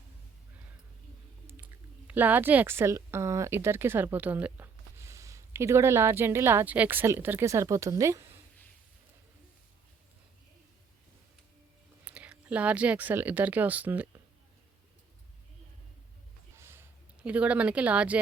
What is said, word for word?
Large XL ఇద్దరికి సరిపోతుంది. ఇది కూడా లార్జ్ అండి, లార్జ్ ఎక్సెల్ ఇద్దరికి సరిపోతుంది. లార్జ్ ఎక్సెల్ ఇద్దరికే వస్తుంది. ఇది కూడా మనకి లార్జ్